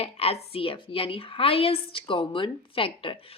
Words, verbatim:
H C F यानी highest common factor.